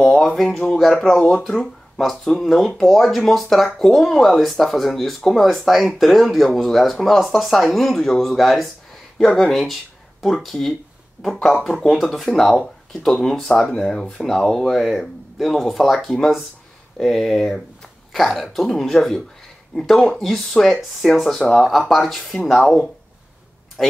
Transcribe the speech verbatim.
movem de um lugar para outro, mas tu não pode mostrar como ela está fazendo isso, como ela está entrando em alguns lugares, como ela está saindo de alguns lugares, e obviamente porque, por, por conta do final, que todo mundo sabe, né? O final, é, eu não vou falar aqui, mas, é, cara, todo mundo já viu. Então isso é sensacional, a parte final é